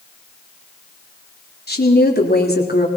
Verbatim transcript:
She knew the ways of girls.